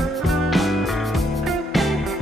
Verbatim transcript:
(no speech)